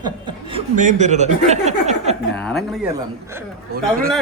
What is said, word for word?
main തരട ഞാനങ്ങനെ